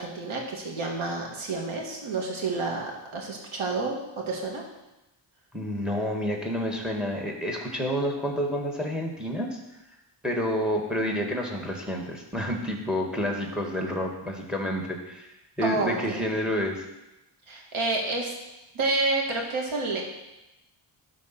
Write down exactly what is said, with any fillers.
Argentina que se llama Siamés. No sé si la has escuchado o te suena. No, mira que no me suena. He he escuchado unas cuantas bandas argentinas, pero, pero diría que no son recientes, tipo clásicos del rock, básicamente. Eh, ¿De Oh, qué ok. género es? Eh, es de, creo que es electrónica,